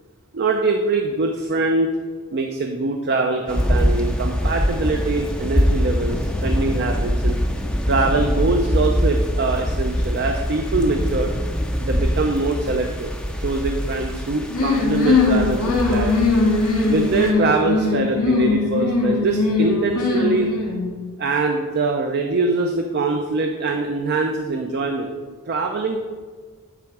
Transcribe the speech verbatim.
Not every good friend makes a good travel companion. Compatibility, energy levels, spending habits, and travel goals is also uh, essential. As people mature, they become more selective, choosing friends who complement rather than clash with their travel style at the very first place. This intentionally and uh, reduces the conflict and enhances enjoyment. Traveling